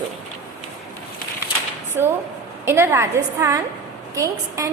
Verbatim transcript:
So in a Rajasthan, kings and